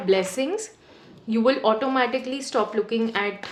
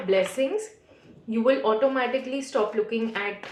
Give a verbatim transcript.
blessings, you will automatically stop looking at